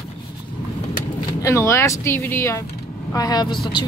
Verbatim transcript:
And the last D V D I I have is the two